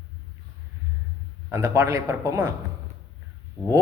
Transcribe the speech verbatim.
அந்த பாடலை பார்ப்போமா?